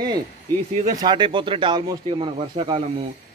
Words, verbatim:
ఈ season start అయిపోతున్నట్టు almost ఇక మనకు వర్షాకాలము